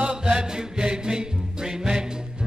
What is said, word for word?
that you gave me remain.